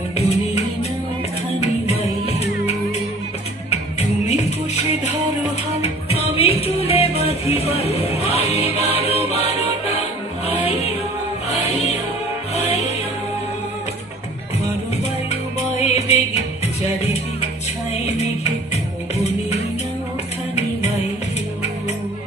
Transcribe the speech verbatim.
তুমি খুশি ধরো হাত আমি তুলে বাঁধি বারো বারোটা আইও আইও আইও বারো বায়ু বয়ে বেগে চারিদিক ছাই মেঘে